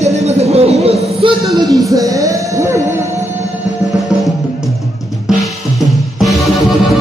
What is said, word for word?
Tenemos el torito, suéltalo, dice.